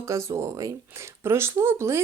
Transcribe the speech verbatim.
показовий. Пройшло близько